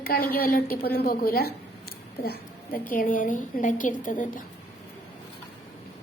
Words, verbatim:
ാണെങ്കിൽ വല്ല ഒട്ടിപ്പൊന്നും പോകൂല. ഇതാ ഇതൊക്കെയാണ് ഞാൻ ഉണ്ടാക്കിയെടുത്തത് കേട്ടോ.